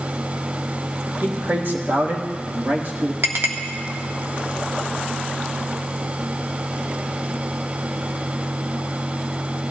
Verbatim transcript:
He prates about it and writes good.